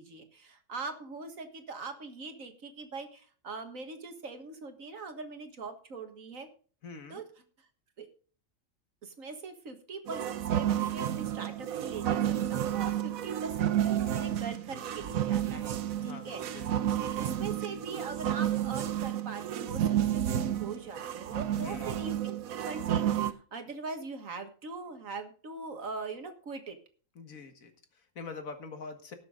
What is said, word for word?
कीजिए। आप हो सके तो आप ये देखिए कि भाई अ, मेरी जो सेविंग्स होती है ना, अगर मैंने जॉब छोड़ दी है हुँ। तो फि उसमें से फ़िफ़्टी परसेंट सेव करके अपने स्टार्टअप के लिए जा सकता हूँ और फ़िफ़्टी परसेंट जो है वो मेरे घर खर्च के लिए जाता है, हाँ। ठीक है? तो उसमें से भी अगर आप अर्न कर पाते हो, सक्सेसफुल हो जाते हो, तो फिर you can continue, otherwise you have to have to a, you know quit it. जी, जी, जी। नहीं मतलब आपने बहुत से